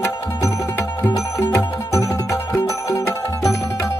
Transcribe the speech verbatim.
(no speech)